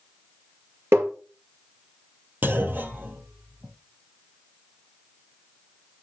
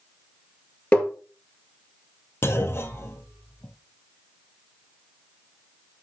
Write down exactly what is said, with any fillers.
(no speech)